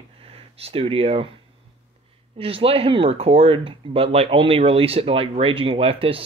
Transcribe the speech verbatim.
studio. Just let him record, but like only release it to like raging leftists